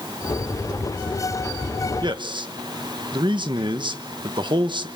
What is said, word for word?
Yes. The reason is that the whole